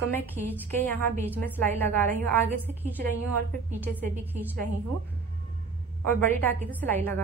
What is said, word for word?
इसको मैं खींच के यहाँ बीच में सिलाई लगा रही हूँ, आगे से खींच रही हूँ और फिर पीछे से भी खींच रही हूँ और बड़ी टाकी से सिलाई लगा